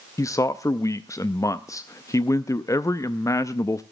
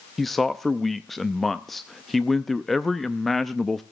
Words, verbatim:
He sought for weeks and months. He went through every imaginable